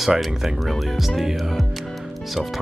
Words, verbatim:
exciting thing really is the uh, self-time.